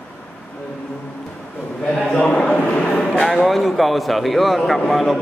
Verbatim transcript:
Ai có nhu cầu sở hữu cặp lồng